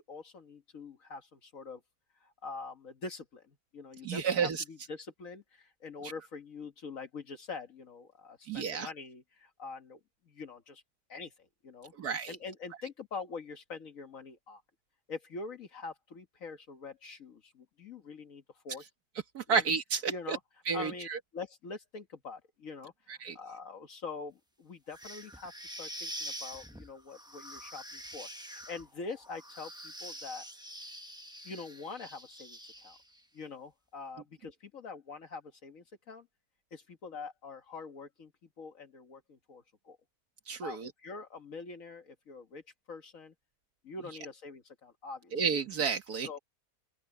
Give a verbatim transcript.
also need to have some sort of um discipline. You know, you definitely have to be Yes. disciplined in order for you to, like we just said, you know, uh, spend the Yeah. money on, you know, just anything, you know. and Right. and, and think about what you're spending your money on. If you already have three pairs of red shoes, w- do you really need the fourth? Maybe, Right. you know. I Very mean, true. let's let's think about it, you know. Right. Uh, so we definitely have to start thinking about, you know, what what you're shopping for. And this, I tell people that you know want to have a savings account, you know, uh, because people that want to have a savings account is people that are hardworking people and they're working towards a goal. Uh, True. If you're a millionaire, if you're a rich person, you don't need Yeah. a savings account, obviously. Exactly. So